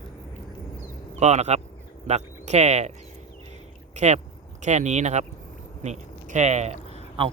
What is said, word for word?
ก็นะครับดักแค่แค่แค่นี้นะครับนี่แค่เอา